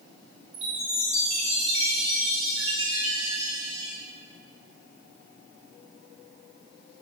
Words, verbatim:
(no speech)